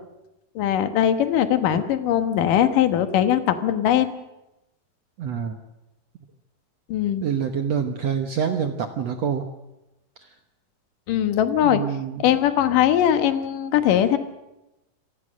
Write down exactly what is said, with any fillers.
Là đây chính là cái bản tuyên ngôn để thay đổi cả dân tộc mình đây em. À, ừ. Đây là cái nền khai sáng dân tộc mình hả cô? Ừ đúng rồi. Ừ. Em với con thấy em có thể thích